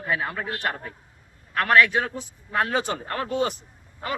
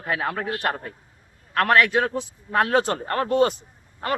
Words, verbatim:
খাই না, আমরা কিন্তু চার ভাই। আমার একজনের খোঁজ না নিলেও চলে, আমার বউ আছে, আমার